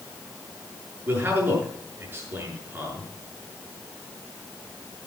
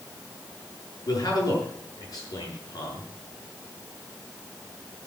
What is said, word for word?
"We'll have a look," exclaimed Tom.